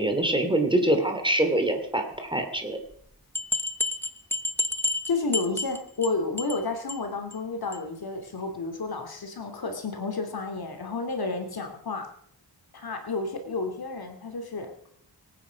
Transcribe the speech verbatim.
员的声音，或者你就觉得他很适合演反派之类的。就是有一些我我有在生活当中遇到有一些时候，比如说老师上课请同学发言，然后那个人讲话，他有些有些人他就是